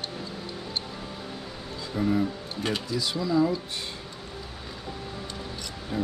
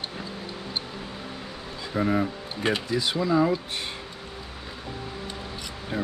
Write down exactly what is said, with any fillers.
Just gonna get this one out.